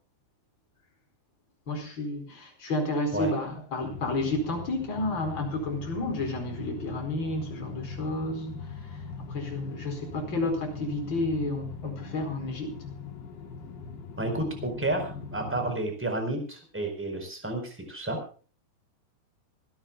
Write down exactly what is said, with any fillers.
Moi, je suis, je suis intéressé Ouais. bah, par, par l'Égypte antique, hein, un, un peu comme tout le monde. J'ai jamais vu les pyramides, ce genre de choses. Après, je ne sais pas quelle autre activité on, on peut faire en Égypte. Ben, écoute, au Caire, à part les pyramides et, et le Sphinx et tout ça,